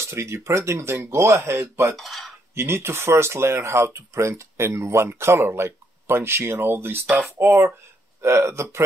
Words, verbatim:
three D printing, then go ahead, but you need to first learn how to print in one color, like punchy and all this stuff, or uh, the print